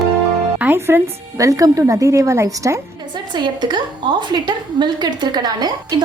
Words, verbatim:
Hi friends, welcome to Nadi Reva Lifestyle. Dessert செய்யறதுக்கு half liter milk எடுத்துர்க்கேன் நான்.